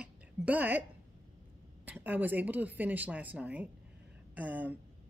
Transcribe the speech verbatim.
But I was able to finish last night. Um,